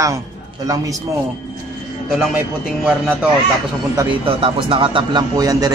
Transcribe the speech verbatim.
Ito lang mismo. Ito lang may puting wire na to. Tapos pupunta rito. Tapos nakatap lang po yan dire.